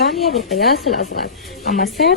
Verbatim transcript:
الثانية بالقياس الأصغر. أما السعر